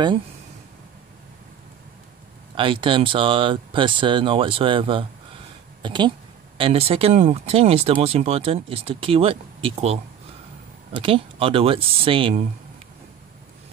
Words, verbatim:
items or person or whatsoever. Okay, and the second thing is the most important, is the keyword equal, okay, or the word same.